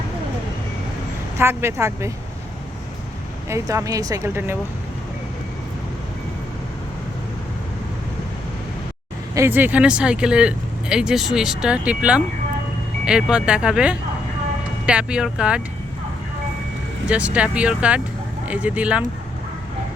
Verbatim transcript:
থাকবে থাকবে এই তো আমি এই সাইকেলটা নেব। এই যে এখানে সাইকেলের এই যে সুইচটা টিপলাম, এরপর দেখাবে tap your card, just tap your card, এই যে দিলাম